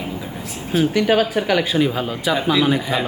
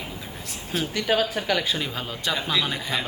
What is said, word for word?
হুম তিনটা বাচ্চার কালেকশনই ভালো, জাতমান অনেক ভালো।